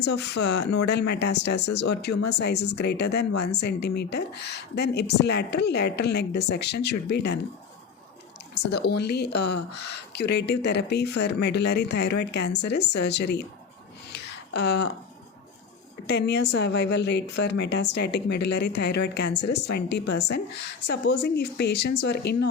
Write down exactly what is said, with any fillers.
of uh, nodal metastasis or tumor size is greater than one centimeter, then ipsilateral lateral neck dissection should be done. So the only uh, curative therapy for medullary thyroid cancer is surgery. Uh, ten year survival rate for metastatic medullary thyroid cancer is twenty percent. Supposing if patients were in